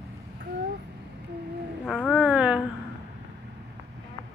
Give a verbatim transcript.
Ah.